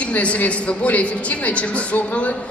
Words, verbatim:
средство более эффективное, чем соколы.